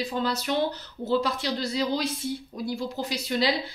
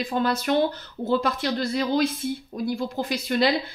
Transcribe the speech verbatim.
formation ou repartir de zéro ici au niveau professionnel.